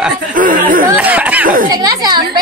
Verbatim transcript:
Muchas gracias.